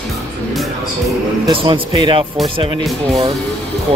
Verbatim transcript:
This one's paid out four seventy-four.